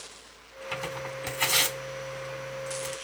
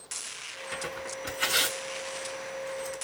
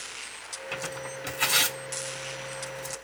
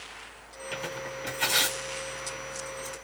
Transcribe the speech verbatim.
(no speech)